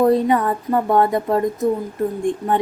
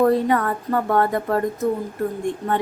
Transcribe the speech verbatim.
పోయిన ఆత్మ బాధపడుతూ ఉంటుంది. మరి